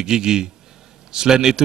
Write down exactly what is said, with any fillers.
gigi. Selain itu